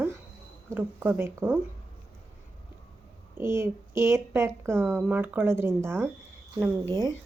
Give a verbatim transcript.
ರುಬ್ಕೋಬೇಕು. ಈ air pack ಮಾಡ್ಕೊಳ್ಳೋದ್ರಿಂದ ನಮಗೆ